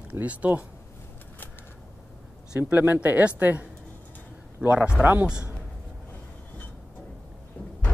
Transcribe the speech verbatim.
Listo. Simplemente este lo arrastramos.